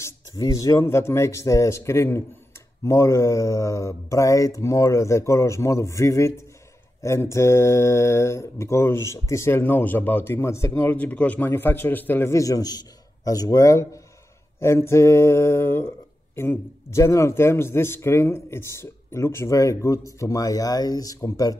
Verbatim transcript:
vision that makes the screen more uh, bright, more the colors more vivid, and uh, because T C L knows about image technology, because manufactures televisions as well, and uh, in general terms this screen it's, it looks very good to my eyes compared